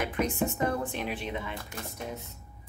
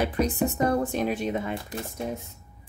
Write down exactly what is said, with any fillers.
High Priestess, though? What's the energy of the High Priestess?